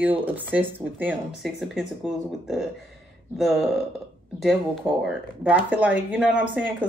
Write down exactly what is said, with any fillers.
Still obsessed with them. Six of Pentacles with the the Devil card. But I feel like, you know what I'm saying? Because